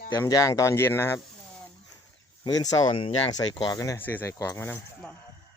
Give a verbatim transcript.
จำย่างตอนเย็นนะครับมื้อเช้าย่างใส่กรอกกันนะซื้อใส่กรอกมานะ